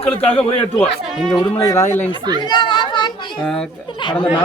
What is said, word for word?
மக்களுக்காக உரையாற்றுவார். எங்க உடுமலை ராயல் லைன்ஸ் கடந்த